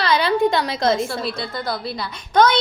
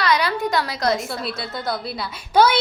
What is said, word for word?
આરામથી તમે કરી શકો મીટર તો તો બી ના તો